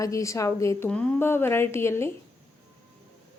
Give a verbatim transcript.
ರಾಗಿ ಶಾವಿಗೆ ತುಂಬ ವೆರೈಟಿಯಲ್ಲಿ